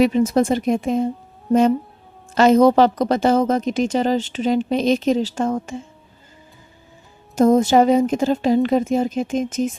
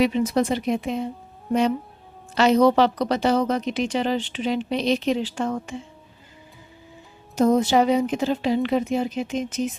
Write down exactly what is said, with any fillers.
Principal sir कहते हैं, ma'am I hope आपको पता होगा कि टीचर और स्टूडेंट में एक ही रिश्ता होता है। तो श्राव्या उनकी तरफ टर्न करती है और कहती है, जी